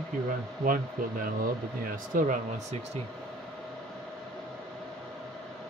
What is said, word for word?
You run one cooled down a little, but yeah, still around one sixty.